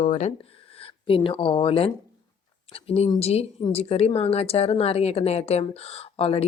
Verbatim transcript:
തോരൻ, പിന്നെ ഓലൻ, പിന്നെ ഇഞ്ചി ഇഞ്ചിക്കറി, മാങ്ങാച്ചാറ്, നാരങ്ങയൊക്കെ നേരത്തെ ഓൾറെഡി